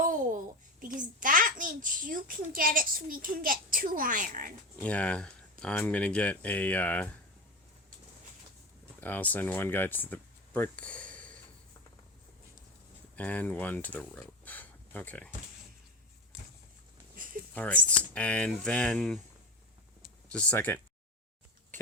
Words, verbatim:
Oh, because that means you can get it so we can get two iron. Yeah, I'm going to get a, uh, I'll send one guy to the brick and one to the rope. Okay. All right, and then, just a second.